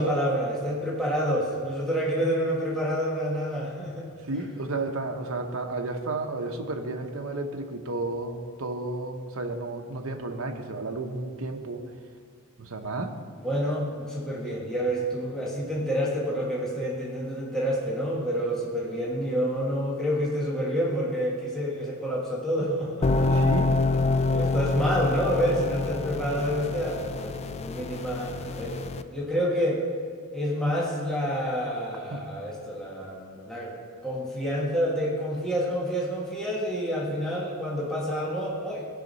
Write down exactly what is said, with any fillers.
Palabra, ¿estás preparados? Nosotros aquí no tenemos preparado nada. Sí, o sea, está, o sea está, allá está, allá súper bien el tema eléctrico y todo, todo, o sea, ya no, no tiene problema de que se va la luz un tiempo, o sea, nada. Bueno, súper bien, ya ves tú, así te enteraste por lo que me estoy entendiendo, te enteraste, ¿no? Pero súper bien, yo no creo que esté súper bien porque aquí se, se colapsó todo. Estás mal, ¿no? A ver, si no estás preparado, mínima. Yo creo que es más la, esto, la, la confianza, te confías, confías, confías y al final cuando pasa algo, ¡ay!